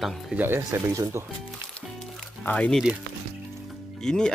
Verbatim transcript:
Sekejap ya, saya bagi contoh. Ah, ini dia. Ini